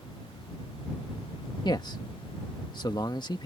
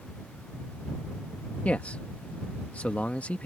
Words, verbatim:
Yes, so long as he pays.